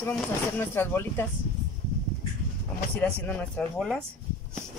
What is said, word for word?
Vamos a hacer nuestras bolitas. Vamos a ir haciendo nuestras bolas.